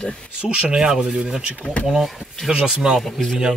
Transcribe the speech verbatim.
Sušene jagode, ljudi, znači ono, držao sam naopako, izvinjavam.